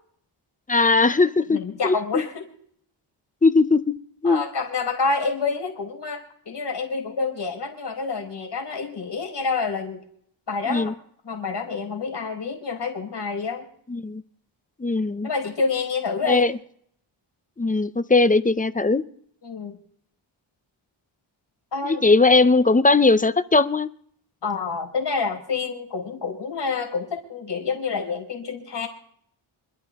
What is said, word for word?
À. Nịnh chồng á. Ờ, cầm nè bà coi em vê thấy cũng ờ, kiểu như là em vê cũng đơn giản lắm, nhưng mà cái lời nhạc á nó ý nghĩa, nghe đâu là lời bài đó không, Ừm. không bài đó thì em không biết ai viết nhưng mà thấy cũng hay á. Ừm. Nếu Ừm. mà chị chưa nghe nghe thử đi. Ê. Ừm, ok để chị nghe thử. Ừ. Thấy À, chị với em cũng có nhiều sở thích chung á. ờ, tính ra là phim cũng cũng ha, cũng thích kiểu giống như là dạng phim trinh thám.